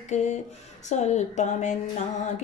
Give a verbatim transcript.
ಸ್ವಲ್ಪಮೆನ್ನಾಗಿ